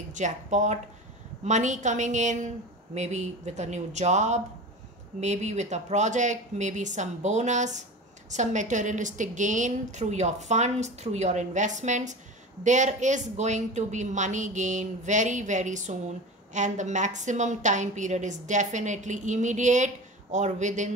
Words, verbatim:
jackpot, money coming in, maybe with a new job, maybe with a project, maybe some bonus, some materialistic gain through your funds, through your investments. There is going to be money gain very, very soon, and the maximum time period is definitely immediate or within